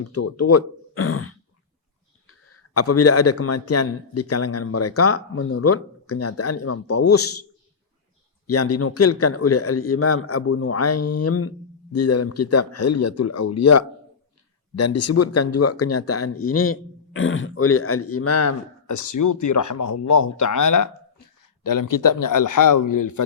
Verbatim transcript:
turut. Apabila ada kematian di kalangan mereka, menurut kenyataan Imam Tawus yang dinukilkan oleh Al-Imam Abu Nu'aim di dalam kitab Hilyatul Awliya, dan disebutkan juga kenyataan ini oleh Al-Imam As-Suyuti rahimahullahu ta'ala dalam kitabnya Al-Hawi